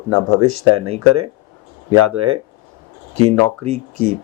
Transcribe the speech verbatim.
अपना भविष्य तय नहीं करें। याद रहे कि नौकरी की